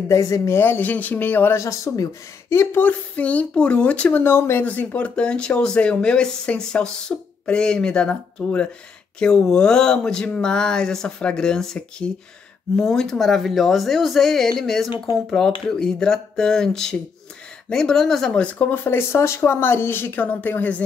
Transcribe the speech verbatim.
dez mililitros, gente, em meia hora já sumiu. E por fim, por último, não menos importante, eu usei o meu Essencial Supreme da Natura, que eu amo demais essa fragrância aqui, muito maravilhosa. Eu usei ele mesmo com o próprio hidratante. Lembrando, meus amores, como eu falei, só acho que o Amarige, que eu não tenho resenha